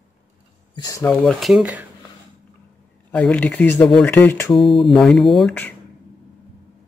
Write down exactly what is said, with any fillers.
It's now working. I will decrease the voltage to nine volt.